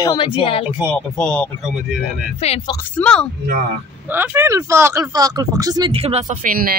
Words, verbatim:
الحومه ديالك الفوق الفوق الحومه ديالي انا فين فوق في السما؟ اه فين الفوق الفوق الفوق شو سميت ديك البلاصه فين